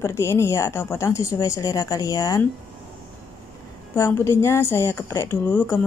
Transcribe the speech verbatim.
seperti ini ya, atau potong sesuai selera kalian. Bawang putihnya saya geprek dulu, kemudian